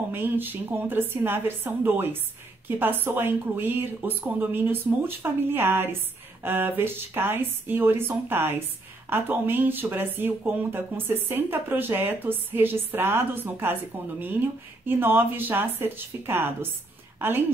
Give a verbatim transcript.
Atualmente encontra-se na versão dois, que passou a incluir os condomínios multifamiliares, uh, verticais e horizontais. Atualmente, o Brasil conta com sessenta projetos registrados no Case Condomínio e nove já certificados. Além